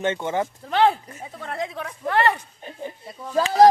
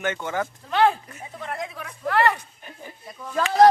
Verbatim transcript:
নাই করাত